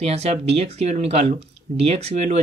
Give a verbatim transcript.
तो यहाँ से आप डी एक्स की वैल्यू निकाल लो। डी एक्स की वैल्यू